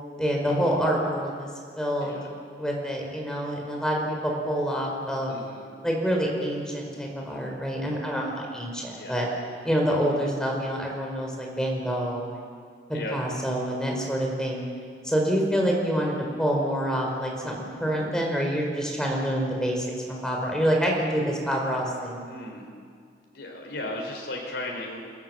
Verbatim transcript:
the the whole art world is filled with it, you know, and a lot of people pull off of, like, really ancient type of art, right? And I don't know about ancient, but, you know, the older stuff, you know, everyone knows, like, Van Gogh and Picasso and that sort of thing. So do you feel like you wanted to pull more off, like, something current then, or you're just trying to learn the basics from Bob Ross? You're like, "I can do this Bob Ross thing."